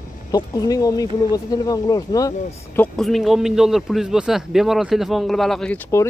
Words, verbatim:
to'qqiz ming o'n ming puli bo'lsa telefon qilaversin. to'qqiz ming o'n ming dollar pulingiz bo'lsa, bemalol telefon qilib aloqaga chiqavering.